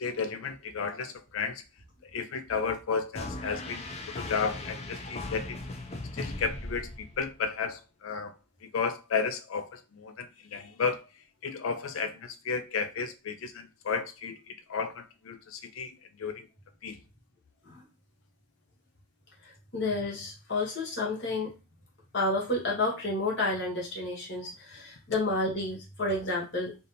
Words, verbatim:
stay relevant regardless of trends. The Eiffel Tower, for instance, has been photographed endlessly, yet it still captivates people, perhaps uh, because Paris offers more than Edinburgh. It offers atmosphere, cafes, beaches, and quiet street. It all contributes to the city enduring appeal. There's also something powerful about remote island destinations. The Maldives, for example,